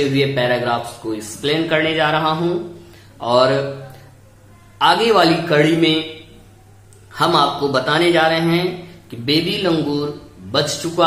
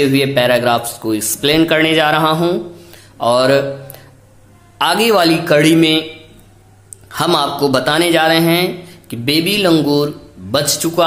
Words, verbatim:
हुए पैराग्राफ्स को एक्सप्लेन करने जा रहा हूं और आगे वाली कड़ी में हम आपको बताने जा रहे हैं कि बेबी लंगूर बच चुका